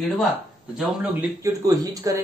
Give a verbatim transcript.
तो जब हम लोग लिक्विड को हीट करें